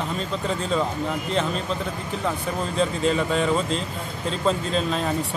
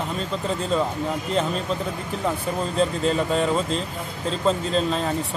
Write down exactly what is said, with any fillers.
हमीपत्र दिलं, ते हमीपत्र देखील सर्व विद्यार्थी द्यायला तयार होते, तरी पण दिलेलं नाही आणि